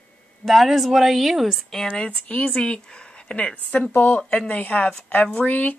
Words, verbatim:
that is what I use, and it's easy and it's simple, and they have every